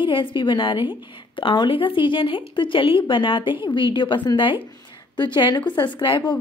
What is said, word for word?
Recipe बना रहे हैं। तो आंवले का सीजन है, तो चलिए बनाते हैं। वीडियो पसंद आए तो चैनल को सब्सक्राइब और